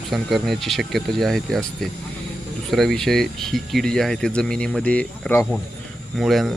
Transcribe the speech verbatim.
नुकसान करण्याची शक्यता जी आहे ती असते. दुसरा विषय, ही कीड जी आहे ते जमिनीमध्ये राहून मुळ्या